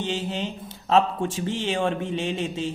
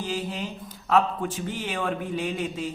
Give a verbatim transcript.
ये हैं, आप कुछ भी ए और बी ले लेते